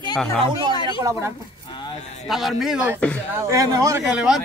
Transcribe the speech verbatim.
Ajá. Uno a colaborar. Está dormido. Es mejor que levante.